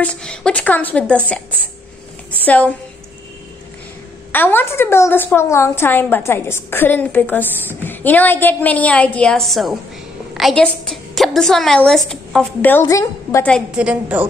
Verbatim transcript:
which comes with the sets. So I wanted to build this for a long time, but I just couldn't because, you know, I get many ideas, so I just kept this on my list of building, but I didn't build